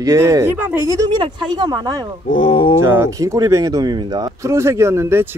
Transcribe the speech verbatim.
이게 일반 뱅에돔이랑 차이가 많아요. 오. 자, 긴 꼬리 뱅에돔입니다. 푸른색이었는데 지금